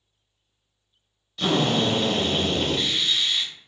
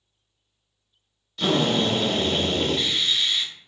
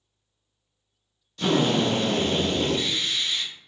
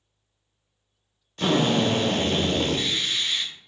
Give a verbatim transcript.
(no speech)